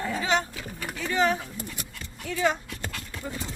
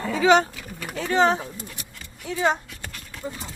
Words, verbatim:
이리 와. 이리 와. 이리 와.